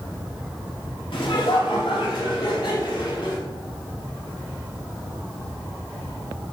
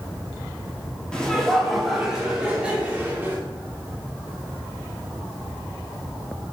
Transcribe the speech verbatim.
(no speech)